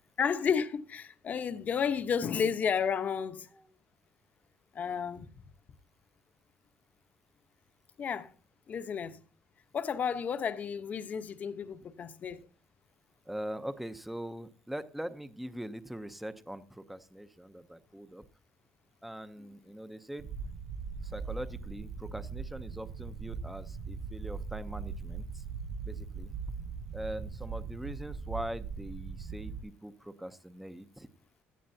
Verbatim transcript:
That's the when you, when you just lazy around. Um, yeah, laziness. What about you? What are the reasons you think people procrastinate? Uh, okay, so let, let me give you a little research on procrastination that I pulled up. And, you know, they said psychologically, procrastination is often viewed as a failure of time management, basically. And some of the reasons why they say people procrastinate